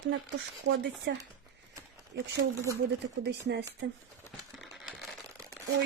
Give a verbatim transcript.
не пошкодиться, якщо ви його будете кудись нести.